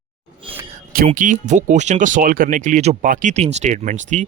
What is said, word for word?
क्योंकि वो क्वेश्चन को सॉल्व करने के लिए जो बाकी तीन स्टेटमेंट्स थी